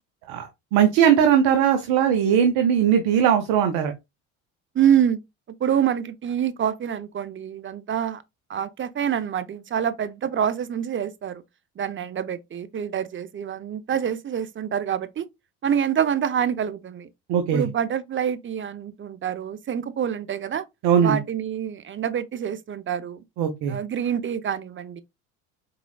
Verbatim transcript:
ఆహ్, మంచియి అంటారంటారా అసల? ఏంటండి ఇన్ని టీలు అవసరం అంటారా? హ్మ్. ఇప్పుడు మనకి టీ, కాఫీననుకోండి ఇదంతా ఆహ్, కెఫెయిన్ అనమాట. ఇది చాలా పెద్ద ప్రాసెస్ నుంచి చేస్తారు. దాన్ని ఎండబెట్టి, ఫిల్టర్ చేసి, ఇవంతా చేసి చేస్తుంటారు కాబట్టి, మనకి ఎంతో కొంత హాని కలుగుతుంది. ఓకే. ఇప్పుడు బటర్‌ఫ్లై టీ అంటుంటారు. శంకు పూలుంటాయి గదా! అవునండి. వాటిని ఎండబెట్టి చేస్తుంటారు. ఓకే. ఆహ్, గ్రీన్ టీ కానివ్వండి.